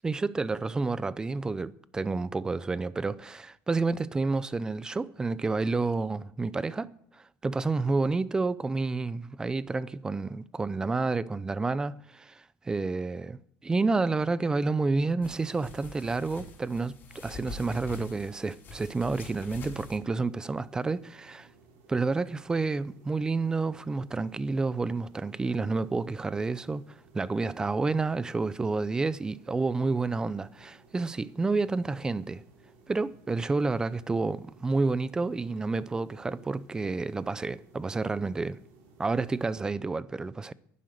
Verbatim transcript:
Y yo te lo resumo rapidín porque tengo un poco de sueño, pero básicamente estuvimos en el show en el que bailó mi pareja. Lo pasamos muy bonito, comí ahí tranqui con, con la madre, con la hermana. eh, y nada, la verdad que bailó muy bien, se hizo bastante largo, terminó haciéndose más largo de lo que se, se estimaba originalmente porque incluso empezó más tarde. Pero la verdad que fue muy lindo, fuimos tranquilos, volvimos tranquilos, no me puedo quejar de eso. La comida estaba buena, el show estuvo de diez y hubo muy buena onda. Eso sí, no había tanta gente, pero el show la verdad que estuvo muy bonito y no me puedo quejar porque lo pasé bien, lo pasé realmente bien. Ahora estoy cansadito igual, pero lo pasé.